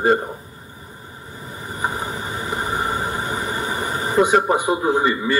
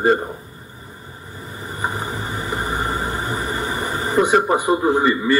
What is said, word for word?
Legal. Você passou dos limites.